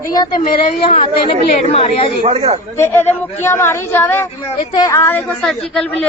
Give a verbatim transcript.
ਤੇ ਮੇਰੇ ਵੀ ਹੱਥ ਇਹਨੇ ਬਲੇਡ ਮਾਰਿਆ ਜੀ ਤੇ ਇਹਦੇ ਮੁੱਕੀਆਂ ਮਾਰੀ ਜਾਵੇ ਇੱਥੇ ਆ ਦੇਖੋ ਸਰਜੀਕਲ